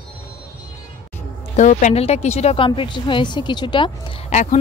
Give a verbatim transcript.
তো প্যান্ডেলটা কিছুটা কমপ্লিট হয়েছে, কিছুটা এখন